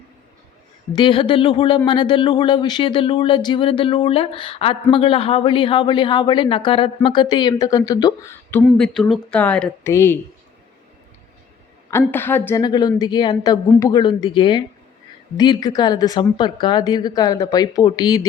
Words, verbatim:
ದೇಹದಲ್ಲೂ ಹುಳ, ಮನದಲ್ಲೂ ಹುಳ, ವಿಷಯದಲ್ಲೂ ಹುಳ, ಜೀವನದಲ್ಲೂ ಹುಳ, ಆತ್ಮಗಳ ಹಾವಳಿ ಹಾವಳಿ ಹಾವಳಿ ನಕಾರಾತ್ಮಕತೆ ಎಂಬತಕ್ಕಂಥದ್ದು ತುಂಬಿ ತುಳುಕ್ತಾ ಇರುತ್ತೆ. ಅಂತಹ ಜನಗಳೊಂದಿಗೆ, ಅಂಥ ಗುಂಪುಗಳೊಂದಿಗೆ ದೀರ್ಘಕಾಲದ ಸಂಪರ್ಕ, ದೀರ್ಘಕಾಲದ ಪೈಪೋಟಿ,